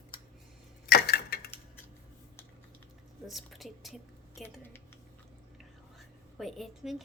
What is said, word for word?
Let's put it together. Wait, it's been